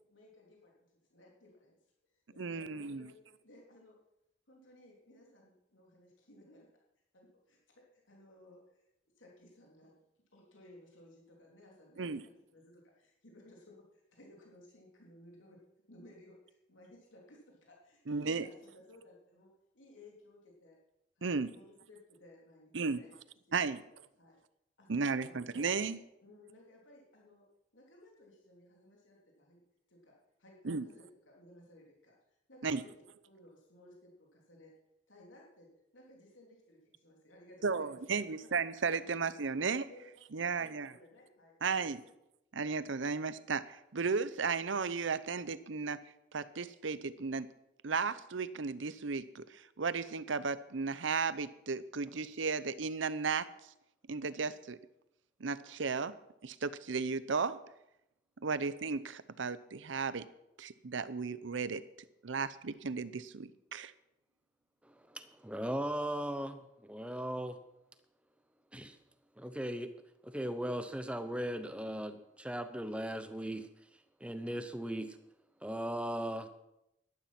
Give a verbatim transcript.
make a difference ですね。difference。うん。で、あの本当に皆さんのお話聞きながら、あのあのチャッキーさんがトイレの掃除とかね、朝ね、水とかいろいろその台所のシンクのぬるぬめりを毎日なくすとか、ね、そうだってもいい影響を受けて、うん、ステップで毎日ね、はい。なるほどね。うん、なんかやっぱりあの仲間と一緒に話し合ってたというか、入ってくるとか、促されるか、なんか今度スモールステップを重ねたいなって、なんか実践できてる気がしますよ。ありがとうございます。そうね、実際にされてますよね。いやいや。はい。ありがとうございました。Bruce, I know you attended and participated in the last week and this week. What do you think about the habit? Could you share the inner nuts?In the just nutshell, 一口で言うと What do you think about the habit that we read it last week and this week? Oh, well, okay, okay, well, since I read a chapter last week and this week, uh,